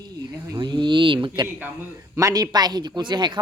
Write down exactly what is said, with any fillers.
นี่มันเกิดมันดีไปเห็นกูจะให้เขา